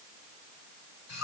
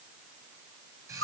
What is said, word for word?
(no speech)